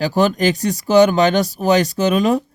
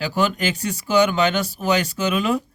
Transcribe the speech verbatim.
এখন x square minus Y square হলো